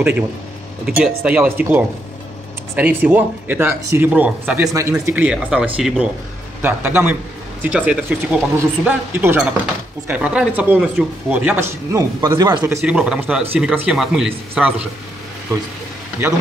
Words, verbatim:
вот эти вот, где стояло стекло. Скорее всего, это серебро. Соответственно, и на стекле осталось серебро. Так, тогда мы... Сейчас я это все стекло погружу сюда, и тоже оно пускай протравится полностью. Вот, я почти, ну, подозреваю, что это серебро, потому что все микросхемы отмылись сразу же. То есть, я думаю...